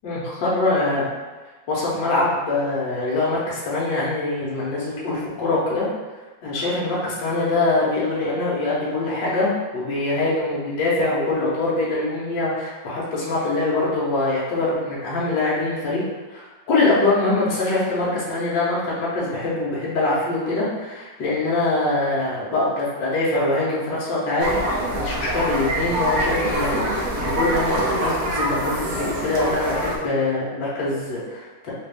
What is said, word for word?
إمم، تختار آه، وسط ملعب آه، اللي هو مركز تمانية يعني زي ما الناس بتقول في الكورة وكده. أنا شايف إن مركز تمانية ده بيقدر يعمل يأدي كل حاجة وبيهاجم وبيدافع وكل الأدوار بيقدر يقوم بيها، وحتى صناعة اللعب برضه هو يعتبر من أهم لاعبين الفريق. كل الأدوار مهمة بس أنا شايف إن مركز تمانية ده أنا أكتر مركز بحبه وبحب ألعب فيه وكده، لأن أنا بقدر أدافع وأهاجم في نفس الوقت عادي، مش مشكلة في الاتنين. وأنا شايف إن إن كل ده مركز مركز كده. أنا بحب مركز